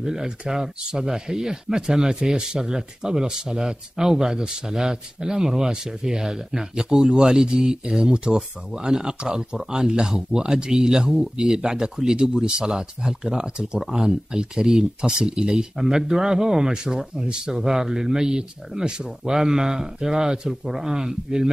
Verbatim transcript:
بالأذكار الصباحية متى ما تيسر لك قبل الصلاة أو بعد الصلاة، الأمر واسع في هذا. نعم. يقول والدي متوفى وأنا أقرأ القرآن له وأدعي له بعد كل دبر صلاة، فهل قراءة القرآن الكريم تصل إليه؟ أما الدعاء فهو مشروع، والاستغفار للميت هذا مشروع، وأما قراءة القرآن للميت